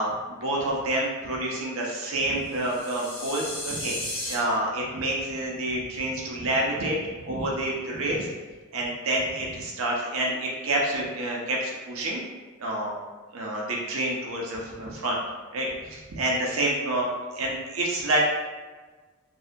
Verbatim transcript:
both of them producing the same uh, uh, poles. Okay, uh, it makes uh, the trains to levitate over the, the rails, and then it starts and it keeps uh, keeps pushing uh, uh, the train towards the f- front, right? And the same uh, and it's like